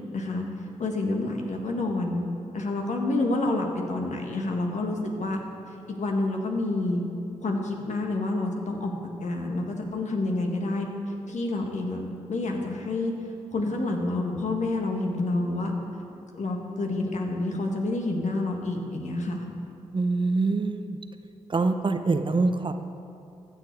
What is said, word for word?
นะคะเปิดเสียงน้ำไหลแล้วก็นอนนะคะเราก็ไม่รู้ว่าเราหลับไปตอนไหนอะค่ะเราก็รู้สึกว่าอีกวันหนึ่งเราก็มีความคิดมากเลยว่าเราจะต้องออกจากงานเราก็จะต้องทำยังไงก็ได้ที่เราเองอะไม่อยากจะให้คนข้างหลังเราหรือพ่อแม่เราเห็นเราหรือว่าเราเกิดเหตุการณ์แบบนี้เขาจะไม่ได้เห็นหน้าเราอีกอย่างเงี้ยค่ะอืมก็ก่อนอื่นต้องขอบ